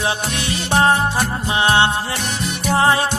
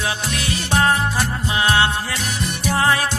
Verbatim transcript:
เลือกนี้บางท่านมาเห็นควาย